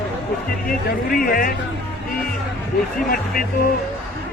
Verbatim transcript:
उसके लिए ज़रूरी है कि तुलसी मंच में तो